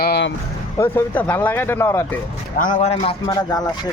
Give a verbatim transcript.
ওই ছবিটা জাল লাগাইতে নরাতে আমার ঘরে মাছ মারা জাল আছে